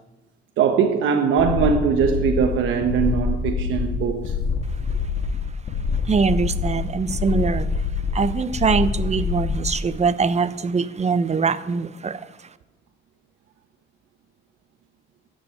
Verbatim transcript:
topic. I'm not one to just pick up a random non-fiction books. I understand. I'm similar. I've been trying to read more history, but I have to be in the right mood for it.